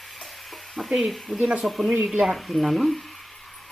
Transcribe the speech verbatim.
ಮತ್ತು ಈ ಪುದೀನ ಸೊಪ್ಪನ್ನು ಈಗಲೇ ಹಾಕ್ತೀನಿ ನಾನು.